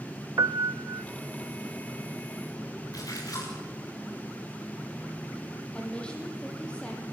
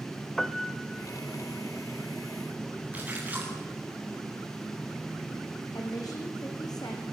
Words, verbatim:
A mission fifty-seven.